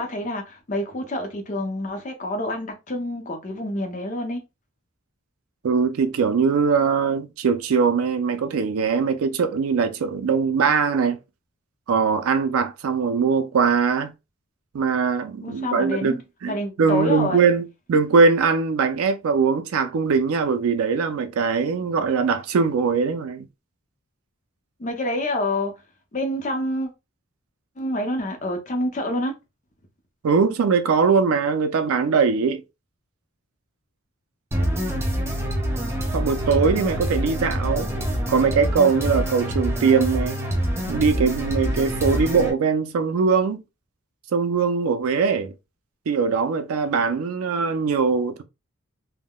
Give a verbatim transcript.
Ta thấy là mấy khu chợ thì thường nó sẽ có đồ ăn đặc trưng của cái vùng miền đấy luôn ấy. Ừ thì kiểu như ờ, chiều chiều mày mày có thể ghé mấy cái chợ như là chợ Đông Ba này, ờ, ăn vặt xong rồi mua quà mà Ủa sao gọi mà là đừng đến mà đến đừng tối đừng rồi? quên đừng quên ăn bánh ép và uống trà cung đính nha, bởi vì đấy là mấy cái gọi là đặc trưng của Huế đấy mày. Mấy cái đấy ở bên trong mấy luôn hả? Ở trong chợ luôn á? Ừ, trong đấy có luôn mà người ta bán đầy ý. Hoặc buổi tối thì mày có thể đi dạo, có mấy cái cầu như là cầu Trường Tiền này, đi cái mấy cái phố đi bộ ven sông Hương, sông Hương của Huế ấy. Thì ở đó người ta bán ờ, nhiều